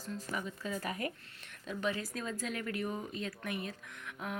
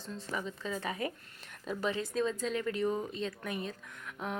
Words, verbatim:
स्वागत करत आहे। तर बरेच दिवस झाले व्हिडिओ येत नाहीयेत,